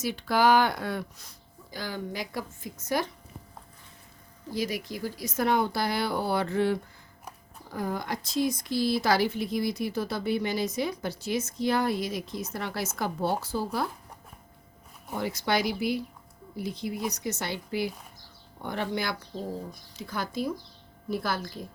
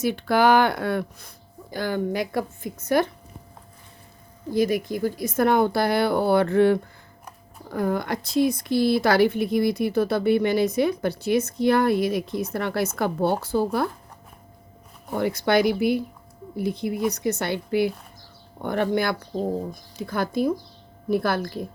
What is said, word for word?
Acid का makeup fixer, ये देखिए कुछ इस तरह होता है और आ, अच्छी इसकी तारीफ़ लिखी हुई थी तो तभी मैंने इसे परचेज़ किया। ये देखिए इस तरह का इसका बॉक्स होगा और एक्सपायरी भी लिखी हुई है इसके साइड पे। और अब मैं आपको दिखाती हूँ निकाल के।